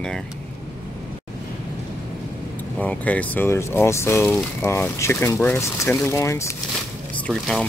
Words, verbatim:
there. Okay, so there's also uh, chicken breast tenderloins. It's three pound